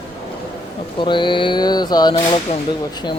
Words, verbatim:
കുറേ സാധനങ്ങളൊക്കെ ഉണ്ട്. പക്ഷെ